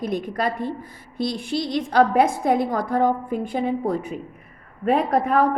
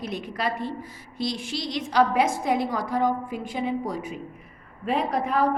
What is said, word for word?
की लेखिका थी। ही she is a best selling author of fiction and poetry. वह कथा और